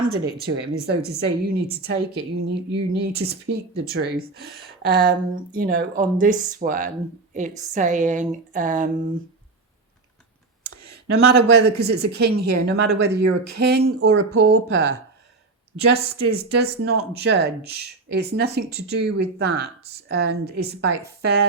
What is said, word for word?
handed it to him as though to say, you need to take it, you need you need to speak the truth. Um, you know, on this one, it's saying, um, no matter whether, because it's a king here, no matter whether you're a king or a pauper, justice does not judge. It's nothing to do with that. And it's about fairness.